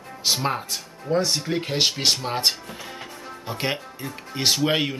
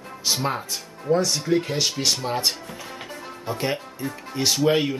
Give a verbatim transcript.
Smart. Once you click H P Smart, okay, it is where you